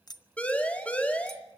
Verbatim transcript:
(no speech)